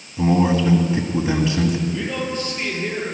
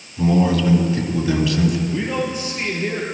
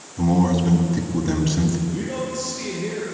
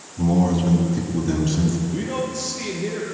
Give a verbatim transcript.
More twenty kuusi. We don't see it here.